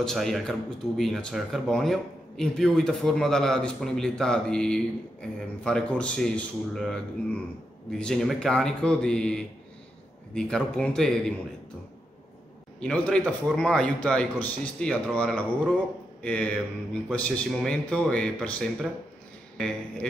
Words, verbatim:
acciaio al tubi in acciaio al carbonio. In più Itaforma dà la disponibilità di eh, fare corsi sul, di disegno meccanico, di, di caroponte e di muletto. Inoltre Itaforma aiuta i corsisti a trovare lavoro eh, in qualsiasi momento e per sempre. E,